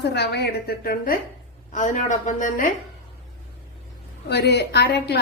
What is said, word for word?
റവ എടുത്തിട്ടുണ്ട്. അതിനോടൊപ്പം തന്നെ ഒരു അര ഗ്ലാസ്